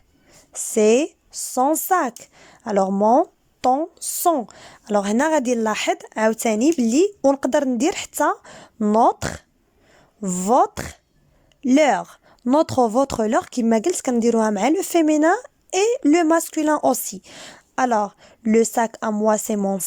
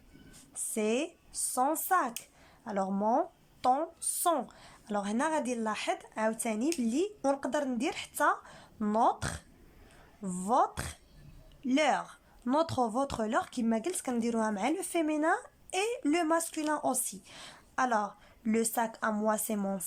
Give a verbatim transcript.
c'est son sac. alors mon ton son. alors هنا غادي نلاحظ عاوتاني بلي ونقدر ندير حتى notre votre leur. notre votre leur كما قلت كنديروها مع le féminin et le masculin aussi. alors le sac à moi c'est mon